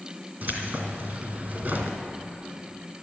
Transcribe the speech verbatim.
(no speech)